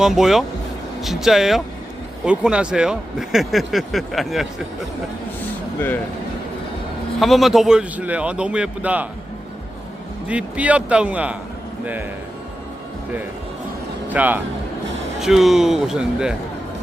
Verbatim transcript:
안 보여? 진짜예요? 옳고 나세요? 네. 안녕하세요. 네. 한 번만 더 보여주실래요? 어, 너무 예쁘다. 니 삐었다웅아. 네. 네. 자, 쭉 오셨는데.